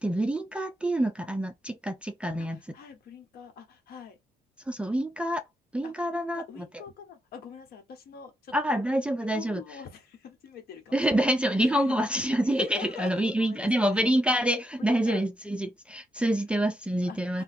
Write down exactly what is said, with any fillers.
で、ブリンカーっていうのか、あの、チッカチッカのやつ。はい、ブリンカー、あ、はい。そうそう、ウィンカー、ウィンカーだなあ、ウィンと思って。カーかなあ、ごめんなさい。私のちょっとあ、大丈夫、大丈夫。日本語を忘れ始めてるかもしれない。大丈夫。日本語忘れ始めてる。あの、ウィンウィンカー。でも、ブリンカーで大丈夫です。通じ、通じてます、通じあ、てます。